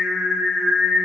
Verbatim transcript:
(no speech)